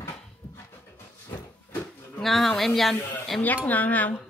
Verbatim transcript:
Ngon không em Danh? Em dắt ngon không?